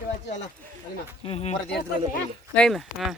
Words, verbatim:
வைமா வைமா ஆ